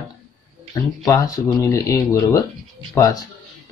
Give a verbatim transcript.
आणि पाच गुणिले एक बरोबर पाच.